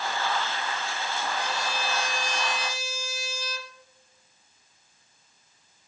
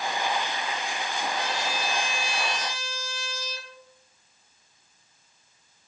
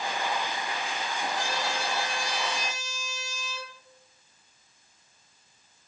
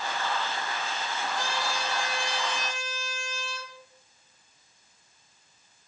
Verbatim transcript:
(no speech)